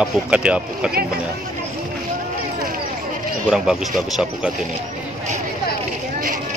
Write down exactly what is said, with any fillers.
Apukat ya, apukat temen ya. Ini kurang bagus-bagus apukat ini.